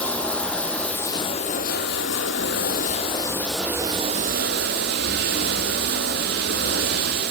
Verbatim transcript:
(no speech)